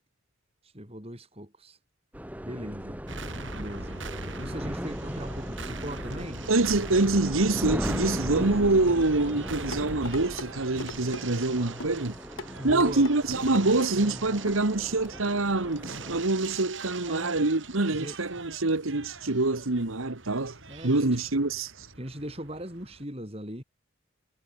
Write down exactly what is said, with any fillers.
Levou dois cocos. Beleza. Beleza. Então, se a gente for encontrar um pouco de cipó também... Antes, antes disso, antes disso, vamos improvisar uma bolsa, caso a gente quiser trazer alguma coisa? Não, que improvisar uma bolsa, a gente pode pegar a mochila que tá... Alguma mochila que tá no mar ali. Mano, a gente pega uma mochila que a gente tirou assim no mar e tal. É, duas mochilas. A gente deixou várias mochilas ali.